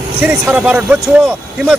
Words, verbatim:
Sini cara barat betul, hima